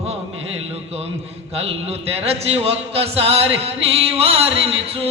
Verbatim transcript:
మేలుకో కళ్ళు తెరచి ఒక్కసారి నీ వారిని చూ